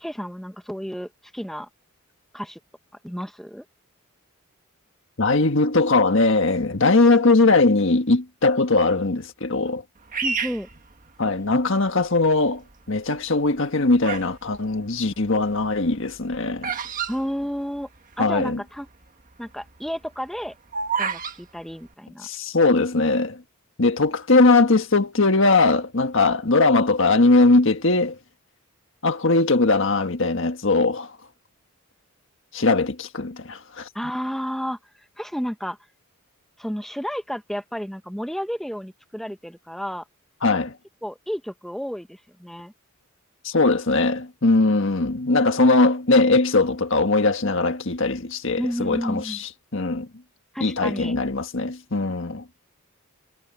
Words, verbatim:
ケイさんはなんかそういう好きな歌手とかいます？ライブとかはね、大学時代に行ったことはあるんですけど、うんうん。はい、なかなかその、めちゃくちゃ追いかけるみたいな感じはないですね。ああ、あ、じゃあはい。なんかた、なんか家とかで音楽聴いたりみたいな。そうですね。で、特定のアーティストっていうよりは、なんかドラマとかアニメを見てて、あ、これいい曲だな、みたいなやつを調べて聞くみたいな。ああ、確かになんか、その主題歌ってやっぱりなんか盛り上げるように作られてるから、はい。結構いい曲多いですよね。そうですね。うーん。なんかそのね、エピソードとか思い出しながら聞いたりしうて、すごい楽ん。しい、うん、いい体験に確かに。なりますね。うん。